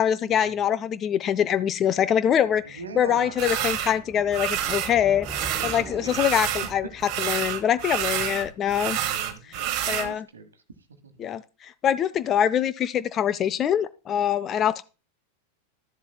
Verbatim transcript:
I was just like, yeah, you know, I don't have to give you attention every single second. Like, we're we're, we're around each other, we're spending time together, like, it's okay. And, like, so something I have to, I've had to learn, but I think I'm learning it now. But, yeah, Good. yeah. But I do have to go. I really appreciate the conversation, um, and I'll